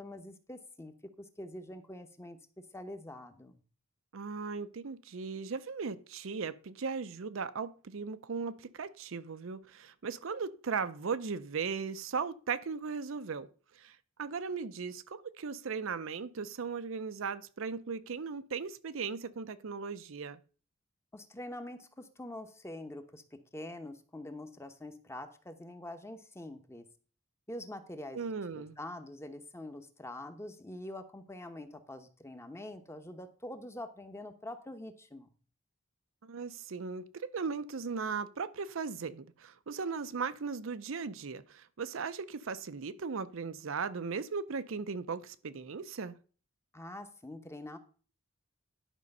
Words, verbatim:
temas específicos que exigem conhecimento especializado. Ah, entendi. Já vi minha tia pedir ajuda ao primo com um aplicativo, viu? Mas quando travou de vez, só o técnico resolveu. Agora me diz, como que os treinamentos são organizados para incluir quem não tem experiência com tecnologia? Os treinamentos costumam ser em grupos pequenos, com demonstrações práticas e linguagem simples. E os materiais Hum. utilizados, eles são ilustrados e o acompanhamento após o treinamento ajuda todos a aprender no próprio ritmo. Assim, treinamentos na própria fazenda, usando as máquinas do dia a dia. Você acha que facilitam o aprendizado, mesmo para quem tem pouca experiência? Ah, sim, treinar